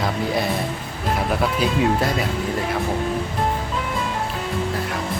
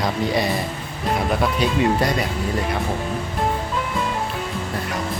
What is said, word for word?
ครับมีแอร์นะครับแล้วก็เทควิวได้แบบนี้เลยครับผมนะครับ